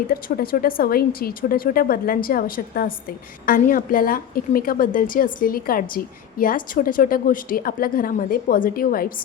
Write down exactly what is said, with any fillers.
तर छोट्या छोट्या सवयींची, छोट्या छोट्या बदलांची आवश्यकता असते आणि आपल्याला एकमेकाबद्दलची असलेली काळजी, याच छोट्या छोट्या गोष्टी आपल्या घरामध्ये पॉझिटिव्ह वाईब्स